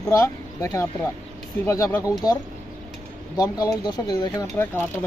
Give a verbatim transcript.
আপনারা দেখেন আপনারা সিলভার জাবরা কবুতর দমকালো দর্শক, দেখেন আপনারা কালারটা